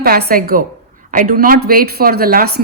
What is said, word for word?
as I go. I do not wait for the last